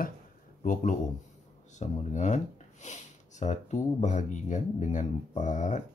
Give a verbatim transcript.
dua puluh ohm. Sama dengan satu bahagikan dengan empat